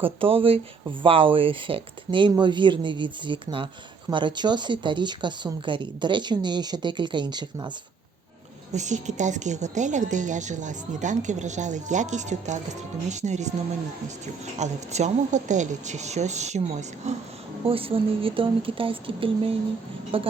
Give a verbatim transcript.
готовий вау-ефект. Неймовірний від з вікна хмарочоси та річка Сунгарі. До речі, в неї є ще декілька інших назв. В усіх китайських готелях, де я жила, сніданки вражали якістю та гастрономічною різноманітністю. Але в цьому готелі чи щось з чимось. Ось вони, відомі китайські пельмені.